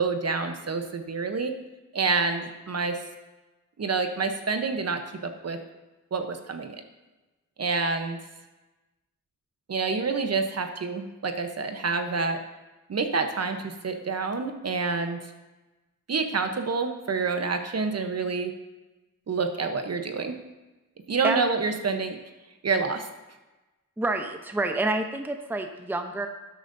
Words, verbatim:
Go down so severely, and my s you know, like, my spending did not keep up with what was coming in. And you know, you really just have to, like I said, have that make that time to sit down and be accountable for your own actions and really look at what you're doing. If you don't know what you're spending, you're lost. Right, right, and I think it's, like, younger